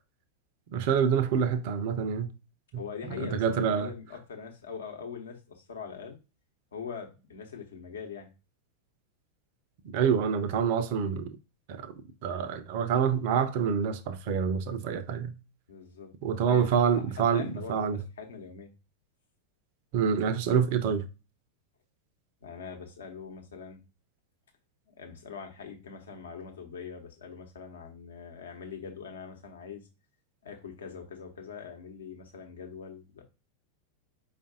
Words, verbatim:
عشان بدنا في كل حتة عامة يعني. هو دي حقيقة، بس هم دكاترة. فعلا أكتر ناس أو, أو أول ناس اتأثروا على الأقل هو الناس اللي في المجال يعني. أيوة أنا بتعامل معاه أصلا، ب- أو بتعامل معاه أكتر من الناس حرفيا، بسأله في أي حاجة. بالظبط. وطبعا وهي بفعل في بفعل حياتنا برضه، بفعل في حياتنا اليومية. أمم، يعني تسأله في إيه طيب؟ أنا بسأله مثلا، بسأله عن حقيقة مثلا معلومة طبية، بسأله مثلا عن اعمل لي جدول، أنا مثلا عايز آكل كذا وكذا وكذا، اعمل لي مثلا جدول